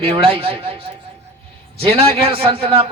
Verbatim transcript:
બેવડાઈ છે. જેના ઘેર સંતના